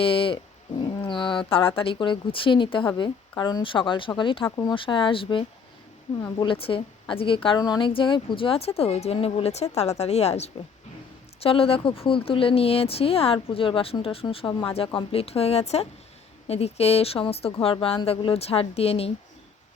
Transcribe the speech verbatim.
তাড়াতাড়ি করে গুছিয়ে নিতে হবে, কারণ সকাল সকালই ঠাকুরমশাই আসবে বলেছে আজকে, কারণ অনেক জায়গায় পুজো আছে তো ওই জন্য বলেছে তাড়াতাড়ি আসবে। চলো দেখো ফুল তুলে নিয়েছি আর পুজোর বাসন টাসন সব মাজা কমপ্লিট হয়ে গেছে। এদিকে সমস্ত ঘর বারান্দাগুলো ঝাড় দিয়ে নিই।